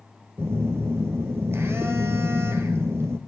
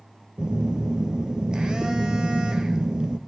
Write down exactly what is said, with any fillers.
(no speech)